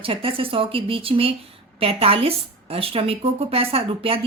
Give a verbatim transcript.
पचहत्तर से सौ के बीच में पैंतालीस श्रमिकों को पैसा रुपया